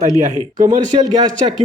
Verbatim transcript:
आली आहे. कमर्शियल गॅसच्या